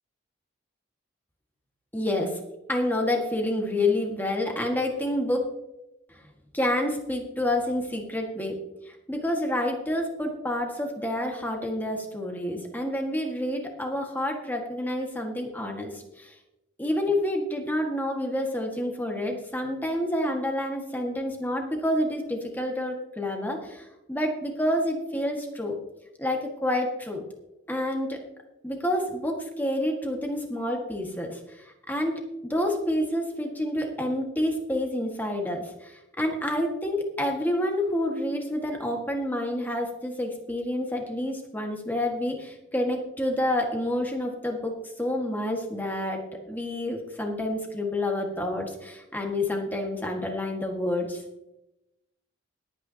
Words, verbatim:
Yes, I know that feeling really well, and I think book can speak to us in secret way because writers put parts of their heart in their stories, and when we read, our heart recognize something honest. Even if we did not know we were searching for it, sometimes I underline a sentence not because it is difficult or clever, but because it feels true, like a quiet truth. And because books carry truth in small pieces, and those pieces fit into empty space inside us. And I think everyone who reads with an open mind has this experience at least once where we connect to the emotion of the book so much that we sometimes scribble our thoughts and we sometimes underline the words.